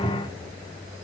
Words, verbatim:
(no speech)